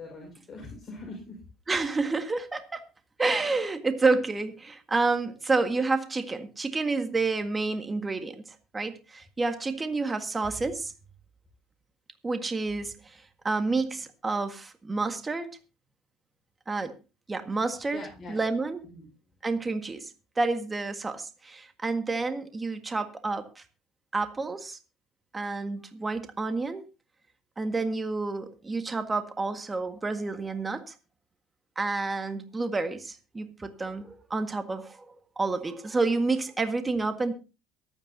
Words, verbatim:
It's okay. Um, so you have chicken. Chicken is the main ingredient, right? You have chicken, you have sauces, which is a mix of mustard, uh, yeah, mustard, Yeah, yeah. lemon, Mhm. and cream cheese. That is the sauce. And then you chop up apples and white onion, and then you you chop up also Brazilian nut and blueberries. You put them on top of all of it. So you mix everything up and